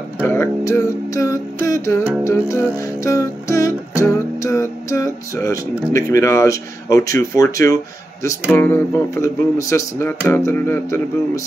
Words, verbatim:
Nicki Minaj, oh two four two. This one I want for the boom assist and not that, that, that, that, boom assist.